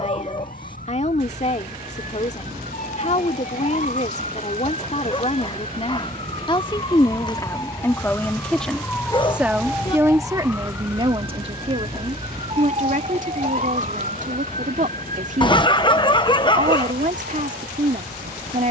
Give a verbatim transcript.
I am. I only say, supposing. How would the grand risk that I once thought of running look now? Elsie, he knew, was out, and Chloe in the kitchen. So, feeling certain there would be no one to interfere with him, he went directly to Gillivel's room to look for the book, as he was for that matter, for all that had once passed between them.